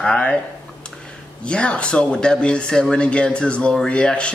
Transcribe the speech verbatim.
Alright. Yeah, so with that being said, we're gonna get into this little reaction.